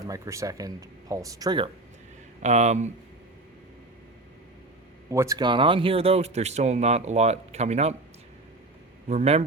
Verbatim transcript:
microsecond pulse trigger. Um, what's gone on here, though, there's still not a lot coming up. Remember